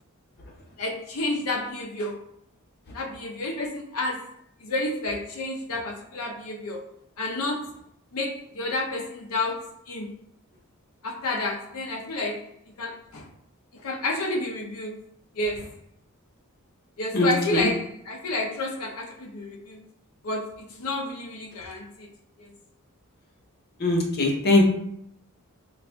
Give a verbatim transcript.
like change that behavior, that behavior if person has is ready to like change that particular behavior and not make the other person doubt him after that, then I feel like it can it can actually be rebuilt. Yes. Yes, so I feel Okay. like I feel like trust can actually be rebuilt, but it's not really really guaranteed. Yes. Okay. Thank